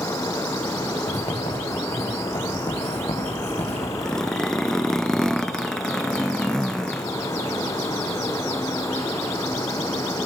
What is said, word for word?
(no speech)